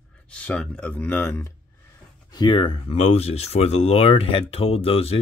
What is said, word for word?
son of Nun. Here Moses, for the Lord had told those